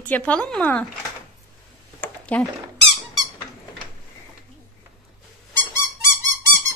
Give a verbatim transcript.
Yapalım mı? Gel.